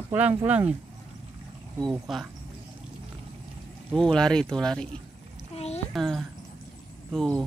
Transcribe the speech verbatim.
Pulang, pulang ya. Uh, kak. Uh, lari tuh, lari. Nah, tuh.